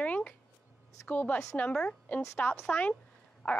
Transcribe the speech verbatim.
School bus number and stop sign are